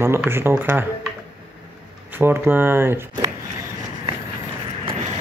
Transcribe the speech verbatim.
No napiszę tą K. Fortnite.